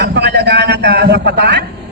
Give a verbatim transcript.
ang pangalagaan ng karapatan